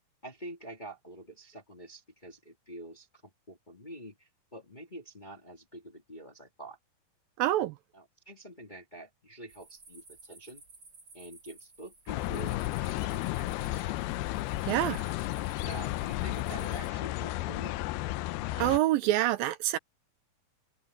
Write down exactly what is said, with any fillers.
I think I got a little bit stuck on this because it feels comfortable for me, but maybe it's not as big of a deal as I thought. Oh, Now, saying something like that usually helps ease the tension and gives both people a more secure place. yeah. Now, do you think that that could be helpful? Oh, yeah, that